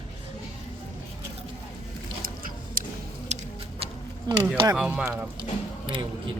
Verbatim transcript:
เดี๋ยวเข้ามาครับนี่ผมกิน